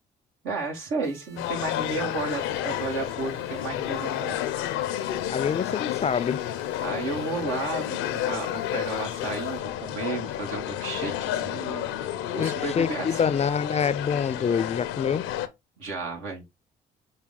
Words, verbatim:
É, sei, se não tem mais ninguém, eu vou olhar, eu vou olhar pro outro, não tem mais ninguém não, cara. Aí você não sabe. Aí eu vou lá, pegar, vou pegar um açaí, vou comer, vou fazer um milkshakezinho. Vou super Milkshake de liberar assim. banana é bom, doido. Já comeu? Já, velho.